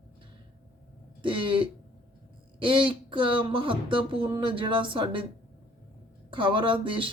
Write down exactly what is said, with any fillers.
ਤੇ ਇਹ ਇੱਕ ਮਹੱਤਵਪੂਰਨ ਜਿਹੜਾ ਸਾਡੇ ਖਬਰ ਆ ਦੇਸ਼